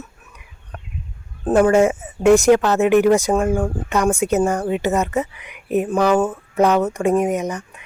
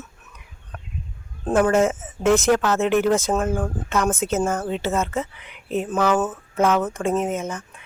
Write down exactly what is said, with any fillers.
നമ്മുടെ ദേശീയപാതയുടെ ഇരുവശങ്ങളിലും താമസിക്കുന്ന വീട്ടുകാർക്ക് ഈ മാവ് പ്ലാവ് തുടങ്ങിയവയെല്ലാം